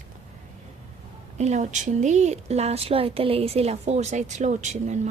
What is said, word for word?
ఇలా వచ్చింది. లాస్ట్లో అయితే లేస్ ఇలా ఫోర్ సైడ్స్లో వచ్చిందనమాట.